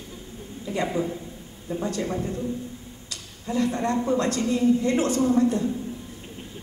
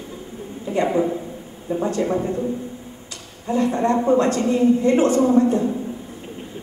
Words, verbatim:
Cakap apa? Lepas cek mata tu, alah tak ada apa makcik ni, elok semua mata.